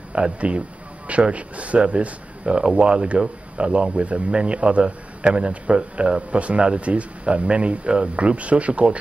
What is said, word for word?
at the church service uh, a while ago, along with uh, many other eminent per, uh, personalities, uh, many uh, groups, social culture